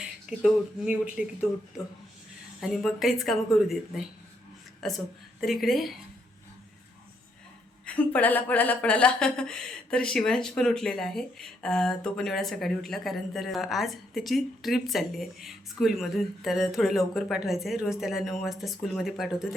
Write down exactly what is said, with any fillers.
की तो उठ मी उठले की तो उठतो आणि मग काहीच कामं करू देत नाही. असो तर इकडे पळाला पळाला पळाला तर शिवांश पण उठलेला आहे. तो पण एवढा सकाळी उठला कारण तर आज त्याची ट्रिप चालली आहे स्कूलमधून. तर थोडं लवकर पाठवायचं आहे. रोज त्याला नऊ वाजता स्कूलमध्ये पाठवतो.